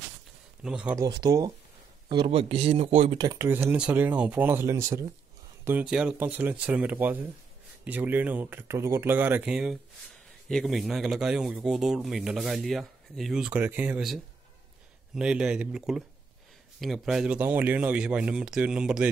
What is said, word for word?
नमस्कार दोस्तों, अगर भाई किसी ने कोई भी ट्रैक्टर का साइलेंसर लेना हो, पुराना साइलेंसर तो चार पांच साइलेंसर मेरे पास है। किसी को लेना हो ट्रैक्टर तो लगा रखे हैं, एक महीना का लगाए होंगे, को दो महीना लगा लिया, यूज़ कर रखे हैं। वैसे नए ले आए थे बिल्कुल। इनका प्राइस बताऊँगा, लेना हो किसी भाई नंबर नंबर दे